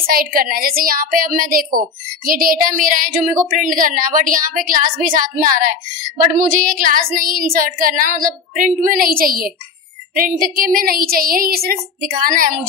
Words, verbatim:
Decide करना है। जैसे यहाँ पे अब मैं देखो ये डेटा मेरा है जो मेरे को प्रिंट करना है, बट यहाँ पे क्लास भी साथ में आ रहा है, बट मुझे ये क्लास नहीं इंसर्ट करना, मतलब प्रिंट में नहीं चाहिए, प्रिंट के में नहीं चाहिए, ये सिर्फ दिखाना है मुझे।